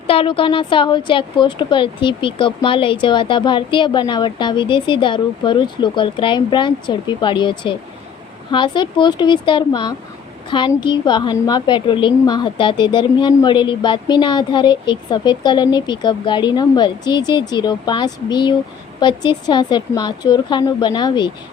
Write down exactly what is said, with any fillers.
તાલુકાના સાહોલ ચેકપોસ્ટ પરથી પિકઅપમાં લઈ જવાતા ભારતીય બનાવટના વિદેશી દારૂ ભરૂચ લોકલ ક્રાઇમ બ્રાન્ચ ઝડપી પાડ્યો છે। હાસોટ પોસ્ટ વિસ્તારમાં ખાનગી વાહનમાં પેટ્રોલિંગમાં હતા તે દરમિયાન મળેલી બાતમીના આધારે એક સફેદ કલરની પિકઅપ ગાડી નંબર જી જે ઝીરો પાંચ બી યુ પચીસ છાસઠમાં ચોરખાનું બનાવી